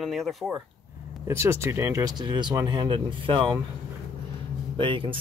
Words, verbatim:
and the other four. It's just too dangerous to do this one-handed and film, but you can see